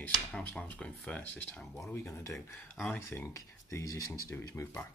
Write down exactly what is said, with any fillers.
So house lamb's going first this time. What are we going to do? I think the easiest thing to do is move back